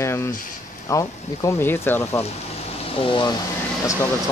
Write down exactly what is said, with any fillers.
Ja, vi kommer hit i alla fall. Och jag ska väl ta